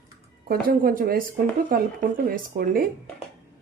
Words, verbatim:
కొంచెం కొంచెం వేసుకుంటూ కలుపుకుంటూ వేసుకోండి.